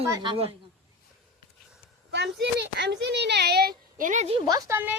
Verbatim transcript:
আমি চিনি আমি চিনি না এনে জি বস্তা নেই